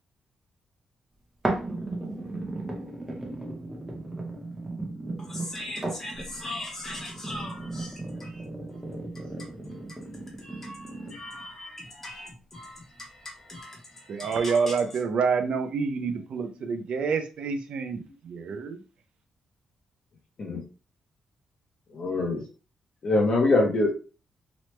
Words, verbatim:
All y'all out there riding on E, you need to pull up to the gas station. You heard? Hmm. Words. Yeah, man, we gotta get